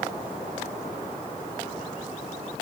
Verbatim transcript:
(no speech)